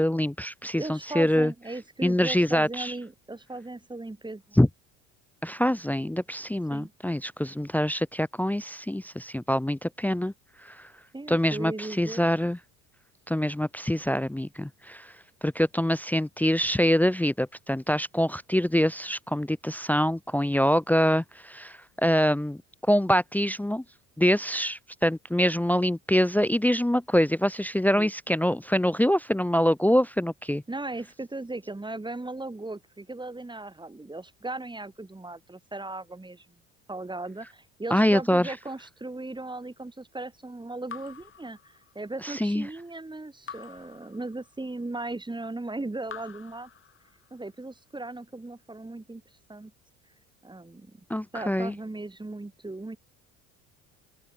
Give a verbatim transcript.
limpos, precisam Eles de ser fazem, é isso que eu digo, eles fazem, a energizados. lim- eles fazem essa limpeza. Fazem, ainda por cima. Sim, Ai, escuso-me estar a chatear com isso, sim, isso assim vale muito a pena. sim, é Estou o que eu mesmo a ia dizer. precisar, estou mesmo a precisar, amiga. Porque eu estou-me a sentir cheia da vida. Portanto, acho que com um retiro desses, com meditação, com yoga, ahm, com um batismo desses, portanto, mesmo uma limpeza. E diz-me uma coisa, e vocês fizeram isso que foi no rio ou foi numa lagoa? Foi no quê? Não, é isso que eu estou a dizer, aquilo não é bem uma lagoa, porque aquilo ali não é rápido. Eles pegaram em água do mar, trouxeram água mesmo salgada, e eles Ai, próprios adoro. a construíram ali como se fosse parece uma lagoazinha. É, parece uma Sim. piscininha, mas, ah, mas assim, mais no, no meio da, lá do mato. Não sei, depois eles decoraram aquilo de uma forma muito interessante. Ahm, tá- Ok. Estava mesmo muito, muito.